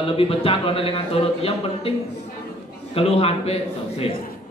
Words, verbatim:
lebih pecah dengan turut. Yang penting keluhan pe selesai.